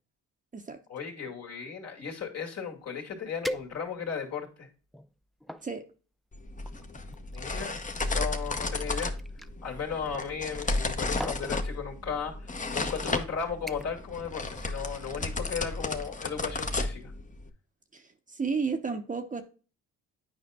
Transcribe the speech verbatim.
exacto. Oye, qué buena. Y eso, eso en un colegio tenían un ramo que era deporte. Sí. Mira, no, no tenía idea. Al menos a mí en, en mi colegio cuando era chico nunca, nunca tuve un ramo como tal como deporte, sino lo único que era como educación física. Sí, yo tampoco.